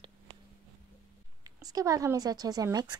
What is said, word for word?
इसके बाद हम इसे अच्छे से मिक्स